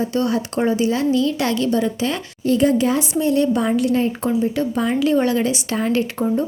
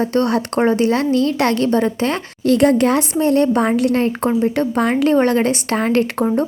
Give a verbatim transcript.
ಮತ್ತು ಹತ್ಕೊಳ್ಳೋದಿಲ್ಲ, ನೀಟಾಗಿ ಬರುತ್ತೆ. ಈಗ ಗ್ಯಾಸ್ ಮೇಲೆ ಬಾಣಲಿನ ಇಟ್ಕೊಂಡ್ಬಿಟ್ಟು ಬಾಣಲಿ ಒಳಗಡೆ ಸ್ಟ್ಯಾಂಡ್ ಇಟ್ಕೊಂಡು